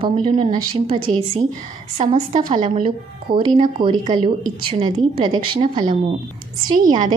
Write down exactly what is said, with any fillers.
పాపములను నశింపచేసి సమస్త ఫలములు కోరిన కోరికలు ఇచ్చునది ప్రదక్షిణ ఫలము. శ్రీ యాదగిరి